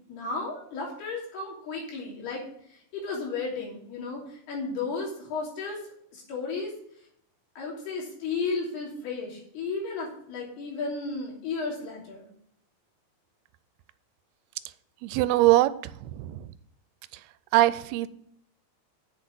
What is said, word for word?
Now, laughters come quickly, like it was waiting, you know, and those hostels stories, I would say, still feel fresh, even af- like even years later. You know what? I feel